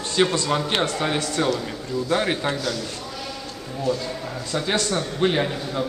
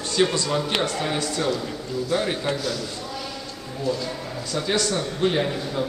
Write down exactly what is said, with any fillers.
Все позвонки остались целыми при ударе и так далее. Вот. Соответственно, были они туда